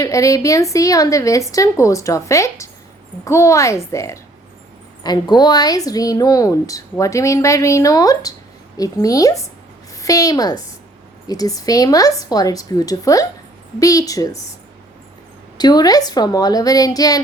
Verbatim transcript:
Arabian Sea, on the western coast of it, Goa is there. And Goa is renowned. What do you mean by renowned? It means famous. It is famous for its beautiful beaches. Tourists from all over India and